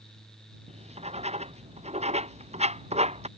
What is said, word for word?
(no speech)